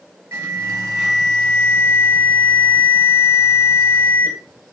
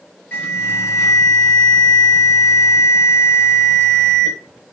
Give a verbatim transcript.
(no speech)